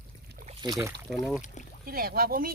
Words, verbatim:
นี่เด็กตัวนึงที่แหลกว่าบ่มี